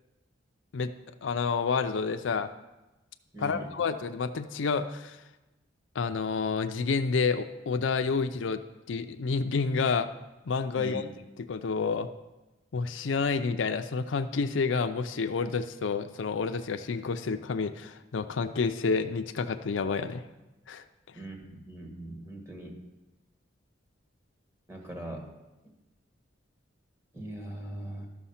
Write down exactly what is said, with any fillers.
め、あの、ワールドでさ、パラレルうん。ワールドとかで全く違う、あのー次元でお小田洋一郎っていう人間が漫画を描いてるうん。ってことをもう知らないみたいな、その関係性がもし俺たちと、その俺たちが信仰してる神の関係性に近かったらやばいよね。うん。うん。うん。本当に。だから、いやー、